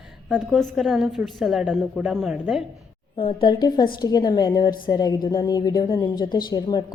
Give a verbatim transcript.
ಅದಕ್ಕೋಸ್ಕರ ನಾನು ಫ್ರೂಟ್ ಸಲಾಡನ್ನು ಕೂಡ ಮಾಡಿದೆ. ತರ್ಟಿ ಫಸ್ಟಿಗೆ ನಮ್ಮ ಆ್ಯನಿವರ್ಸರಿ ಆಗಿದ್ದು. ನಾನು ಈ ವಿಡಿಯೋನ ನಿಮ್ಮ ಜೊತೆ ಶೇರ್ ಮಾಡ್ಕೊಂಡು